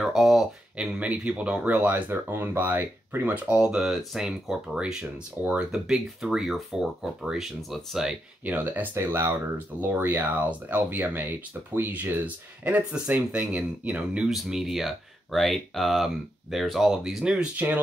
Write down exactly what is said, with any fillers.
They're all, and many people don't realize, they're owned by pretty much all the same corporations, or the big three or four corporations, let's say. You know, the Estee Lauders, the L'Oreals, the L V M H, the Puiges, and it's the same thing in, you know, news media, right? Um, there's all of these news channels